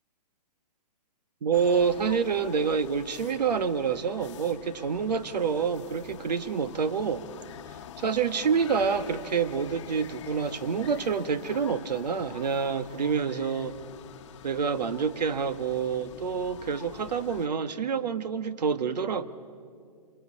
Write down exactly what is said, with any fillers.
뭐 사실은 내가 이걸 취미로 하는 거라서 뭐 이렇게 전문가처럼 그렇게 그리진 못하고 사실 취미가 그렇게 뭐든지 누구나 전문가처럼 될 필요는 없잖아. 그냥 그리면서 내가 만족해하고 또 계속 하다 보면 실력은 조금씩 더 늘더라고.